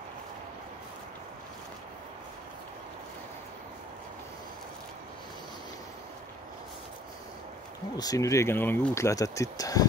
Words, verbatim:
Siin régen valami út lehetett itt.